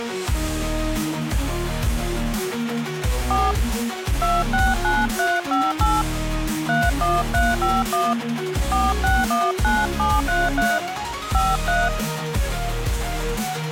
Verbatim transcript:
(no speech)